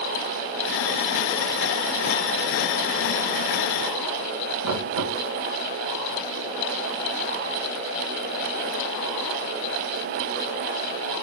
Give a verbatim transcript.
(no speech)